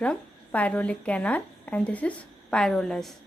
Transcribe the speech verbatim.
from Pyrolich canal, and this is Pyrolus.